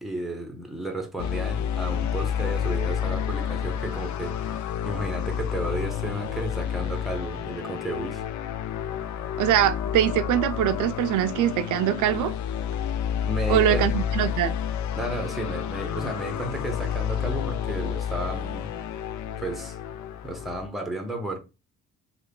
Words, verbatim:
y le respondía a un post que había subido esa publicación que como que imagínate que te odia este man que se está quedando calvo y le como que uy. O sea, ¿te diste cuenta por otras personas que se está quedando calvo? Me ¿O lo alcanzaste a notar? No, no, sí, me, me, o sea, me di cuenta que está quedando calvo porque lo estaban, pues, lo estaban bardeando por,